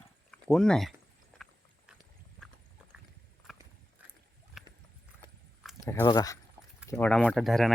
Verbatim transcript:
कोण नाही हे बघा केवढा मोठा धरण आहे.